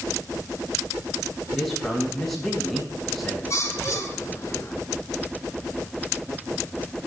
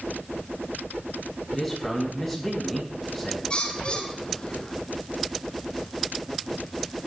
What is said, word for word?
It is from Miss Bingley, said